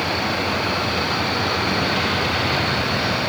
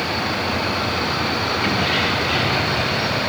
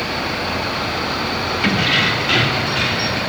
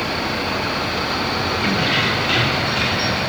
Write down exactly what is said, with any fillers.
(no speech)